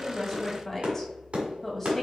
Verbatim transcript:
a desperate fight, but was taken